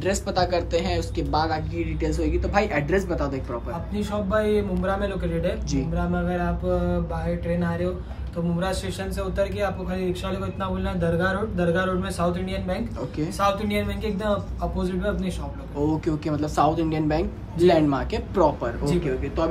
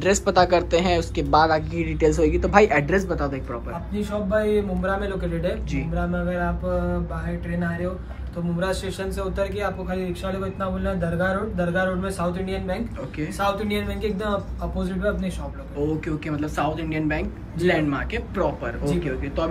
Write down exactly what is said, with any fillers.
Address पता करते हैं, उसके बाद आगे की डिटेल्स होगी। तो भाई एड्रेस बता दो एक प्रॉपर। अपनी शॉप भाई मुंब्रा में लोकेटेड है जी। मुंब्रा में अगर आप बाहर ट्रेन आ रहे हो तो मुंब्रा स्टेशन से उतर के आपको खाली रिक्शा वाले को इतना बोलना है दरगाह रोड। दरगाह रोड में south Indian bank. Okay. South Indian bank के एकदम अपोजिट में अपनी शॉप लोकेटेड। ओके ओके, मतलब साउथ इंडियन बैंक लैंडमार्क है प्रॉपर। Okay okay. तो